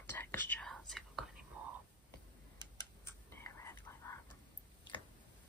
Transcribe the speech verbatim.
texture. See if I've got any more near it like that.